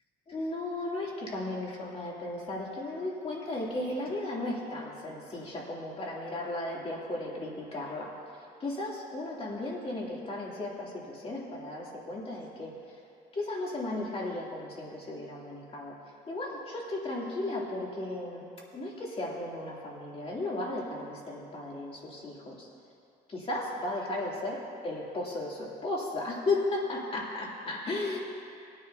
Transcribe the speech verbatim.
No, no es que cambie mi forma de pensar, es que me doy cuenta de que la vida no es tan sencilla como para mirarla desde afuera y criticarla. Quizás uno también tiene que estar en ciertas situaciones para darse cuenta de que quizás no se manejaría como siempre se hubiera manejado. Igual, yo estoy tranquila porque no es que se arruine una familia, él no va a dejar de ser un padre de sus hijos. Quizás va a dejar de ser el esposo de su esposa.